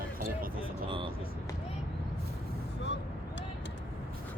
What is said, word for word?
잘했어, 잘했어. 어.